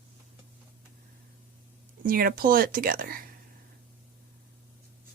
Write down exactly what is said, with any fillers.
And you're going to pull it together.